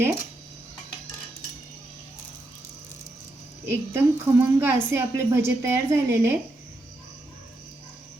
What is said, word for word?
एकदम खमंग असे आपले भजे तयार झालेले आहेत.